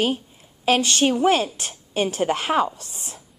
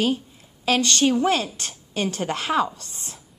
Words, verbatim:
And she went into the house.